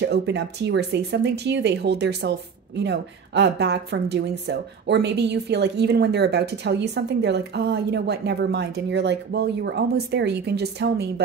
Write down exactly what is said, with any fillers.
to open up to you or say something to you, they hold themselves, you know, uh, back from doing so. Or maybe you feel like even when they're about to tell you something, they're like, oh, you know what, never mind. And you're like, well, you were almost there. You can just tell me. But